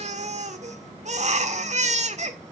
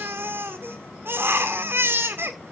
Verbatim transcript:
(no speech)